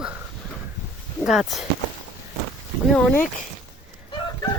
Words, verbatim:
গাছ, আমি অনেক